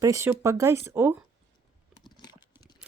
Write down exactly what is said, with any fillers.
presyo pa guys, oh.